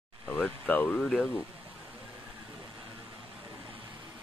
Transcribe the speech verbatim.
Abang tahu dia aku.